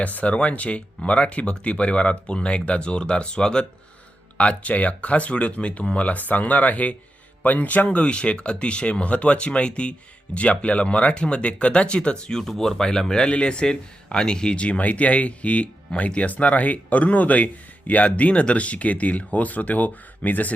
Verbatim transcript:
या सर्वांचे मराठी भक्ती परिवारात पुन्हा एकदा जोरदार स्वागत। आजच्या या खास व्हिडिओत मी तुम्हाला सांगणार आहे पंचांग विषयक अतिशय महत्त्वाची माहिती, जी आपल्याला मराठीमध्ये कदाचितच यूट्यूबवर पाहायला मिळालेली असेल। आणि ही जी माहिती आहे ही माहिती असणार आहे अरुणोदय या दिनदर्शिकेतील। हो श्रोते हो, मी जसे